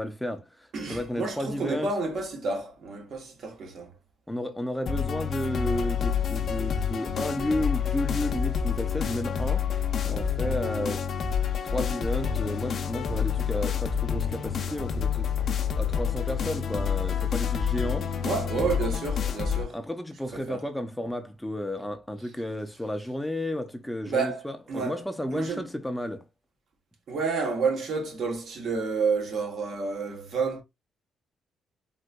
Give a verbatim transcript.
va le faire. C'est vrai qu'on est trois events. On n'est pas si tard. On n'est pas si tard que ça. On aurait, on aurait besoin de, de, de, de, de un lieu ou deux lieux limite qui nous accèdent, même un. On ferait euh, trois events. Moi, moi j'aurais des trucs à pas trop grosse capacité. On fait des trucs à trois cents personnes, quoi. C'est pas des trucs géants. Ouais, ouais, bien sûr, bien sûr. Après, toi, tu penserais faire quoi comme format plutôt euh, un, un truc euh, sur la journée, un truc euh, journée bah, soir. Ouais. Moi, je pense à one shot, c'est pas mal. Ouais, un one shot dans le style euh, genre euh, vingt.